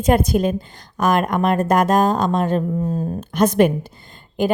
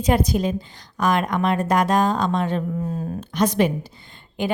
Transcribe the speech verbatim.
teacher ছিলেন আর আমার দাদা আমার হাজব্যান্ড